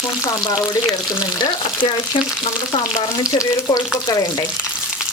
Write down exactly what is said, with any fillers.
Spoon sambar പൊടി ചേർക്കുന്നുണ്ട്. അത്യാവശ്യം നമ്മുടെ സാമ്പാറിന് ചെറിയൊരു കൊഴുപ്പൊക്കെ വേണ്ടേ,